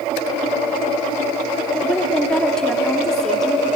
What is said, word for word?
It would have been better to have gone to see him.